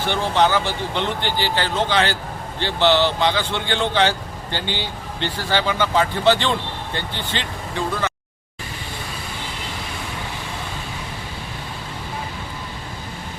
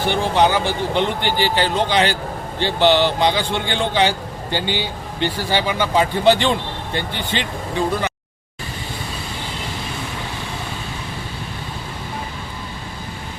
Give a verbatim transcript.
सर्व बारा बलुते जे काही लोक आहेत, जे मागासवर्गीय लोक आहेत, त्यांनी देसाई साहेबांना पाठिंबा देऊन त्यांची सीट निवडून